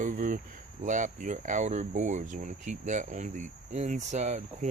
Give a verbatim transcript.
overlap your outer boards. You want to keep that on the inside corner.